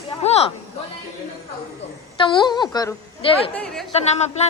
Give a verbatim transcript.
હું તો હું શું કરું દેવી તને આમાં પ્લાન